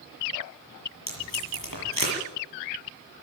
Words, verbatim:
(no speech)